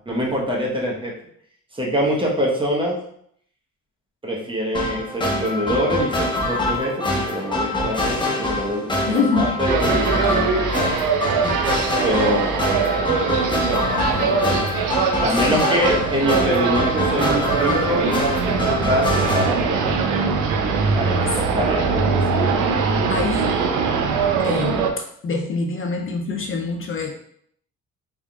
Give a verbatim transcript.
no me importaría tener jefe. Sé que a muchas personas prefieren ser emprendedores y ser sus propios jefes porque no me gusta más de a menos que en mi emprendimiento sea un producto y definitivamente influye mucho el